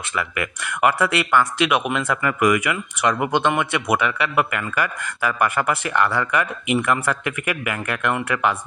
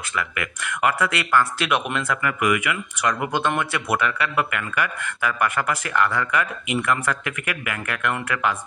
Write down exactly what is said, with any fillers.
লাগবে। অর্থাৎ এই পাঁচটি ডকুমেন্টস আপনার প্রয়োজন। সর্বপ্রথম হচ্ছে ভোটার কার্ড বা প্যান কার্ড, তার পাশাপাশি আধার কার্ড, ইনকাম সার্টিফিকেট, ব্যাঙ্ক অ্যাকাউন্টের পাসবুক